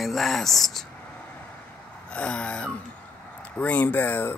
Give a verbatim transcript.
My last um, rainbow